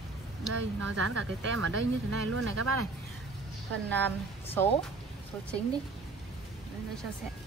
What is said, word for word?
Đây nó dán cả cái tem ở đây như thế này luôn này các bác này. Phần um, số số chính đi. Đây, đây cho xem